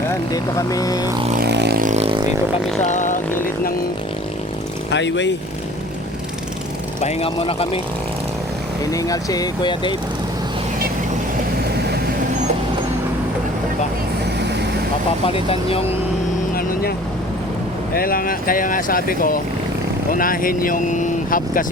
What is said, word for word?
Ayan, dito kami dito kami sa gilid ng highway. Pahinga muna kami. Hiningal si Kuya Dave. Diba? Mapapalitan yung ano niya. Kaya nga, kaya nga sabi ko, unahin yung hub kasi.